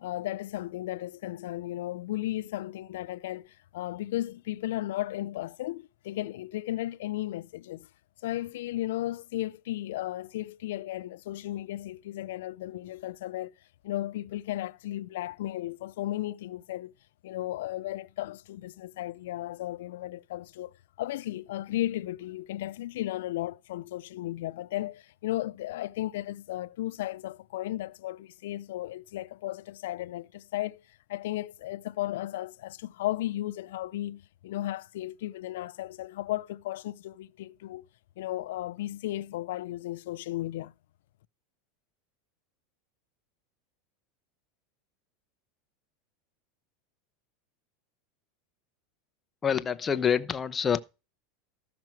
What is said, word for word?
Uh, that is something that is concerned. You know, bully is something that again, uh, because people are not in person, they can they can write any messages. So I feel, you know, safety, uh, safety again, social media safety is again of the major concern, where you know people can actually blackmail for so many things. And you know, uh, when it comes to business ideas, or you know, when it comes to obviously uh, creativity, you can definitely learn a lot from social media. But then you know, th- I think there is uh, two sides of a coin, that's what we say. So it's like a positive side and negative side. I think it's it's upon us as, as to how we use and how we, you know, have safety within ourselves, and how, what precautions do we take to, you know, uh, be safe while using social media. Well, that's a great thought, sir.